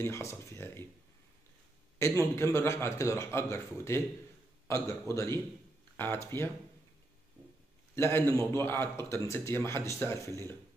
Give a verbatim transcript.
حصل فيها ايه. ادموند كامبل راح بعد كده راح اجر في اوتيل، اجر اوضه ليه قعد فيها، لقى ان الموضوع قعد اكتر من ست ايام محدش سأل في الليله.